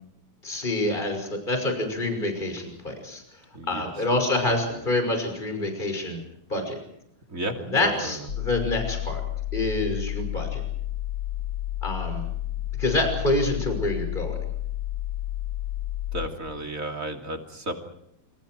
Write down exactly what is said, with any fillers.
see as that's like a dream vacation place. Uh, it also has very much a dream vacation budget. Yep. That's the next part is your budget, um, because that plays into where you're going. Definitely, yeah. I, I'd sep-